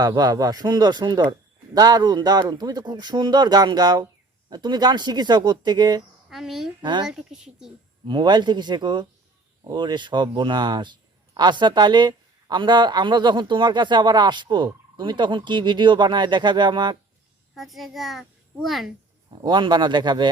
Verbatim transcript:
বাহ বাহ, সুন্দর সুন্দর, দারুণ দারুণ। তুমি তো খুব সুন্দর গান গাও। তুমি গান শিখেছো কোত্থেকে? আমি মোবাইল থেকে শিখি। মোবাইল থেকে শেখো? ওরে সর্বনাশ। আচ্ছা তাহলে আমরা আমরা যখন তোমার কাছে আবার আসবো, তুমি তখন কি ভিডিও বানায় দেখাবে আমাকে? হচ্ছে ওয়ান ওয়ান বানা দেখাবে।